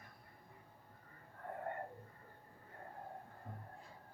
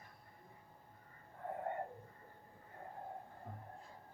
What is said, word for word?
(no speech)